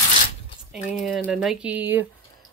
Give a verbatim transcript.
and a Nike